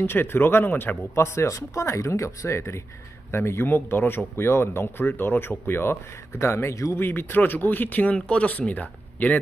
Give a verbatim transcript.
신초에 들어가는 건 잘 못 봤어요. 숨거나 이런 게 없어요 애들이. 그 다음에 유목 널어줬고요, 넝쿨 널어줬고요. 그 다음에 유브이비 틀어주고 히팅은 꺼졌습니다. 얘네